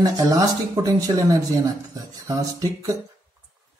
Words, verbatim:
elastic potential energy ಏನಾಗ್ತದೆ, elastic